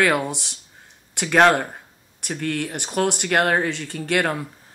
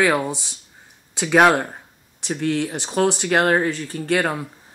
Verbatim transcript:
rails together to be as close together as you can get them